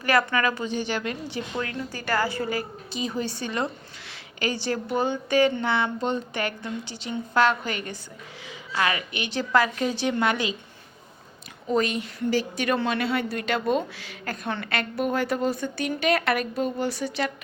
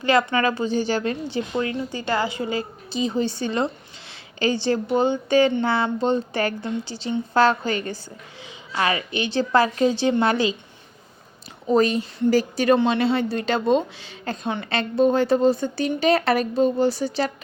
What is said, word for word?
আপনারা বুঝে যাবেন যে পরিণতিটা আসলে কি হয়েছিল। এই যে বলতে না বলতে একদম চিচিং ফাক হয়ে গেছে। আর এই যে পার্কের যে মালিক, ওই ব্যক্তিরও মনে হয় দুইটা বউ। এখন এক বউ হয়তো বলছে তিনটে, আরেক বউ বলছে চারটে।